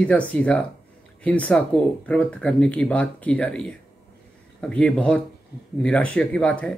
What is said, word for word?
सीधा सीधा हिंसा को प्रवृत्त करने की बात की जा रही है। अब ये बहुत निराशा की बात है।